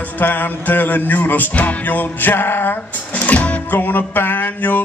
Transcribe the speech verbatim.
Last time telling you to stop your jive. Gonna find your